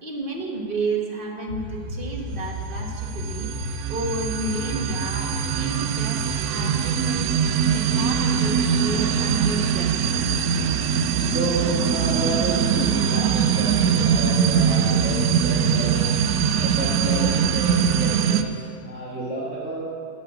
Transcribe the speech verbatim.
In many ways, having to chase that drastically over millennia, we just have different technologies to convince them. So, uh, yeah, that's uh, that's uh, that's uh, something uh, you loved about.